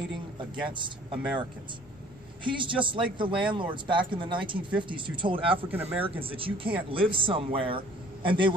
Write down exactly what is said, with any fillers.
against Americans. He's just like the landlords back in the nineteen fifties who told African Americans that you can't live somewhere, and they were